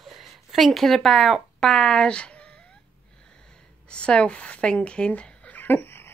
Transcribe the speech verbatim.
thinking about bad self-thinking.